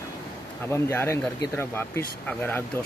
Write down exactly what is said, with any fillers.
अब हम जा रहे हैं घर की तरफ वापस। अगर आप दोस्त